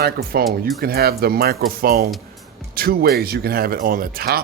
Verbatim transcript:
Microphone, you can have the microphone two ways. You can have it on the top